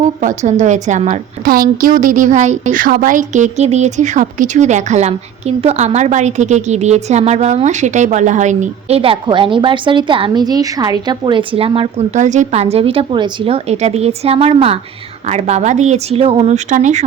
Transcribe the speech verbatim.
খুব পছন্দ হয়েছে আমার। থ্যাংক ইউ দিদি ভাই। সবাই কে কে দিয়েছে সব কিছুই দেখালাম, কিন্তু আমার বাড়ি থেকে কি দিয়েছে আমার বাবা মা সেটাই বলা হয়নি। এই দেখো অ্যানিভার্সারিতে আমি যেই শাড়িটা পরেছিলাম আর কুন্তল যেই পাঞ্জাবিটা পরেছিল এটা দিয়েছে আমার মা, আর বাবা দিয়েছিল অনুষ্ঠানে